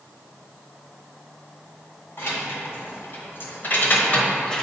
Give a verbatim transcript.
(no speech)